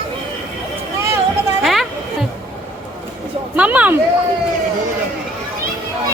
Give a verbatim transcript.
হ্যাঁ মাম্মাম